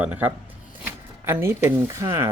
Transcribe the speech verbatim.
นะครับอันนี้เป็นค่า